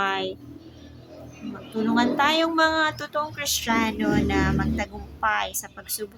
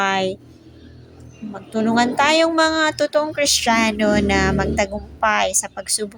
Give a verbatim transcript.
ay magtulungan tayong mga totoong Kristiyano na magtagumpay sa pagsubok